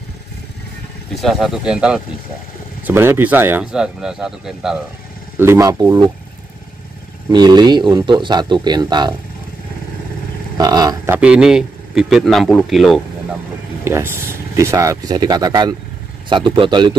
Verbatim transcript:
Bisa satu kental bisa. Sebenarnya bisa ya? Bisa sebenarnya satu kental. lima puluh mili untuk satu kental. Nah, tapi ini bibit enam puluh kilo. Ya, enam puluh kilo. Yes, bisa bisa dikatakan satu botol itu